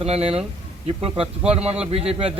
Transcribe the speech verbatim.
నేను ఇప్పుడు ప్రతిపాడు మండల బీజేపీ